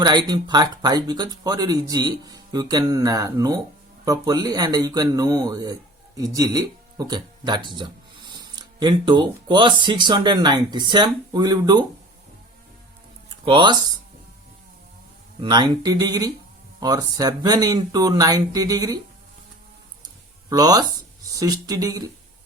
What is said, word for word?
writing first five because for your easy you can uh, know properly and you can know uh, easily. Okay, that is all. Into cos six hundred ninety, same we will do cos ninety degree or seven into ninety degree plus sixty degree.